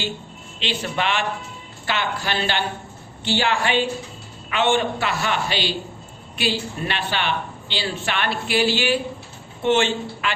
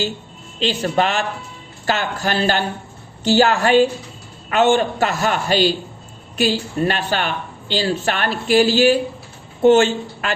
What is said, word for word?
इस बात का खंडन किया है और कहा है कि नशा इंसान के लिए कोई